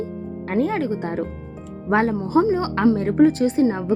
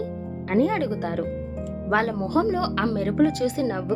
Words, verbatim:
అని అడుగుతారు. వాళ్ళ మొహంలో ఆ మెరుపులు చూసి నవ్వు